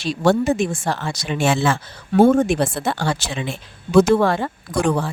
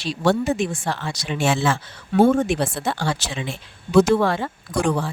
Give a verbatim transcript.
ಒಂದು ದಿವಸ ಆಚರಣೆ ಅಲ್ಲ, ಮೂರು ದಿವಸದ ಆಚರಣೆ. ಬುಧವಾರ, ಗುರುವಾರ